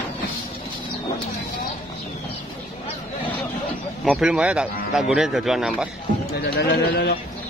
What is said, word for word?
Mobil Maya tak tak gune dodolan ampas.